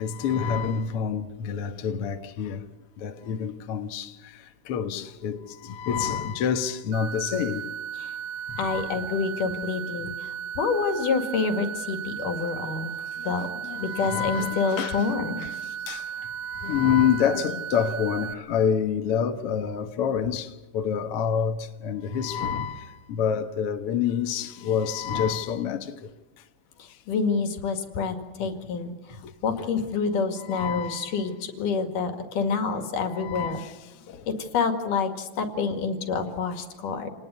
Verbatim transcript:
I still haven't found gelato back here that even comes close. It's, it's just not the same. I agree completely. What was your favorite city overall, though? Because I'm still torn. Mm, that's a tough one. I love uh, Florence for the art and the history, but uh, Venice was just so magical. Venice was breathtaking, walking through those narrow streets with the canals everywhere. It felt like stepping into a postcard.